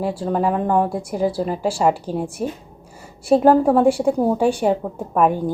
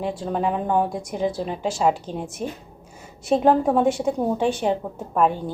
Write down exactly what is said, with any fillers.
এর জন্য মানে আমার ননদের ছেলের জন্য একটা শার্ট কিনেছি, সেগুলো আমি তোমাদের সাথে কোনোটাই শেয়ার করতে পারিনি।